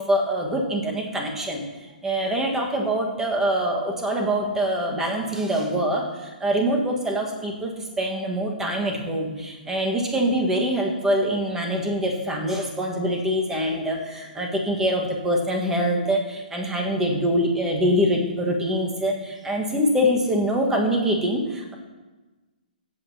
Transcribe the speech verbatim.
a good internet connection. Uh, when I talk about, uh, it's all about uh, balancing the work. Uh, remote work allows people to spend more time at home, and which can be very helpful in managing their family responsibilities and uh, uh, taking care of the personal health and having their daily, uh, daily rit- routines. And since there is no communicating